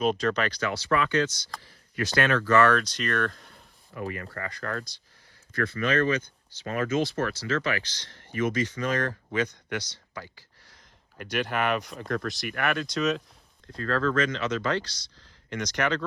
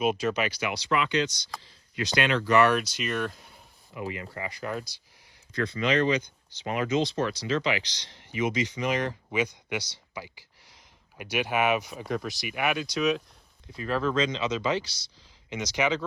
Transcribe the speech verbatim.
typical dirt bike style sprockets, your standard guards here, O E M crash guards. If you're familiar with smaller dual sports and dirt bikes, you will be familiar with this bike. I did have a gripper seat added to it. If you've ever ridden other bikes in this category,